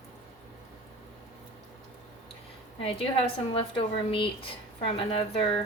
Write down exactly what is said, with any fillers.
I do have some leftover meat from another